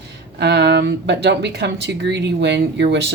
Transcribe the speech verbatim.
Um, but don't become too greedy when your wishes